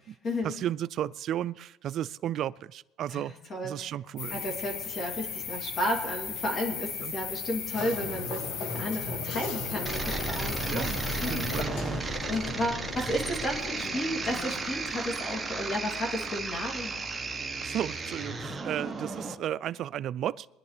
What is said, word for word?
passieren Situationen, das ist unglaublich. Also, das Toll. ist schon cool. Ah, das hört sich ja richtig nach Spaß an. Vor allem ist es Ja, ja bestimmt toll, wenn man das mit anderen teilen kann, diesen Spaß, ja, ne? auf jeden Fall. Und wa was ist es dann für 'n Spiel, das ihr spielt? Hat es auch äh, ja, was hat es für 'n Namen? So, Entschuldigung. Äh, das ist, äh, einfach eine Mod.